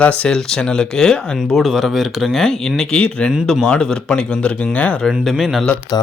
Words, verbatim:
Sale சேனலுக்கு அன்போடு வரவேற்கிறேங்க. இன்னைக்கு ரெண்டு மாடு விற்பனைக்கு வந்திருக்குங்க. ரெண்டுமே நல்ல